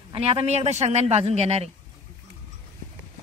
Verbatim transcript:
आणि आता मी एकदा शेंगदाणे भाजून घेणार आहे.